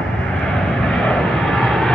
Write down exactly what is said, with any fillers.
(no speech)